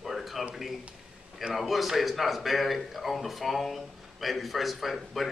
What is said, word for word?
or the company. And I would say it's not as bad on the phone, maybe face to face, but